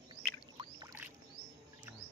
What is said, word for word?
(no speech)